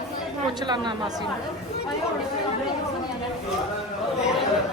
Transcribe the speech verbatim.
ਪੁੱਛ ਲਾਂਗਾ ਮਾਸੀ ਨੂੰ।